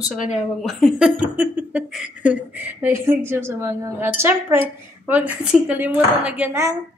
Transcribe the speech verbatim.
sa kanya magmangan. Mahilig siya sa mangang. At syempre, huwag natin kalimutan lagyan ng